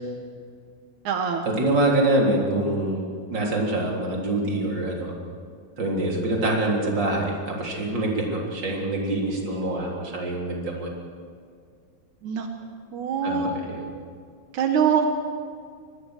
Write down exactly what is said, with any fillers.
Oo. So, tinawagan namin kung nasaan siya, kung naka-duty or ano. So, hindi. So, pinuntahan namin sa bahay tapos siya yung nag-ano, siya yung naglinis nung mukha ko, siya yung naggamot. Oo, Naku, ayun. kalo